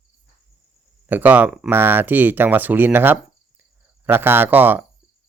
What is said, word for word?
แล้วก็มาที่จังหวัดสุรินทร์นะครับราคาก็